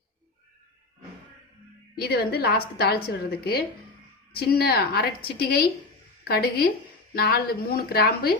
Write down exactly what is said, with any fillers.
இது வந்து லாஸ்ட் தாளித்து விடுறதுக்கு சின்ன அரை சிட்டிகை கடுகு, நாலு மூணு கிராம்பு,